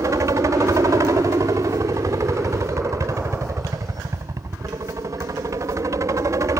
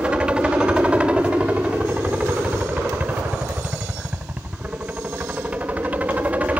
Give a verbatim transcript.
(no speech)